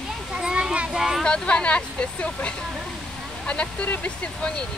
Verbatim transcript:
sto dwanaście, super. A na który byście dzwonili?